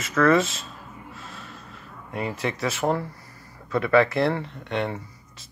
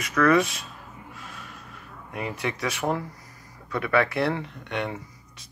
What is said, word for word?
screws. And you can take this one, put it back in, and